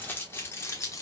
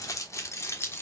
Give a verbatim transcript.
(no speech)